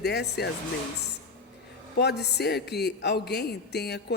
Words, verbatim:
obedece às leis. Pode ser que alguém tenha